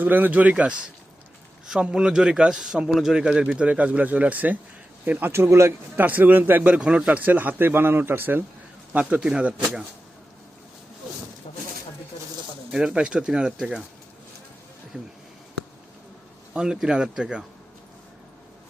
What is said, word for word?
এগুলো কিন্তু জরি কাজ, সম্পূর্ণ জরি কাজ, সম্পূর্ণ জরি কাজের ভিতরে কাজগুলো চলে আসছে। এর আঁচড়গুলো টার্সেলগুলো কিন্তু একবারে ঘন টার্সেল, হাতে বানানো টার্সেল, মাত্র তিন হাজার টাকা। এটার প্রাইসটা তিন হাজার টাকা, দেখুন অনলি তিন হাজার টাকা।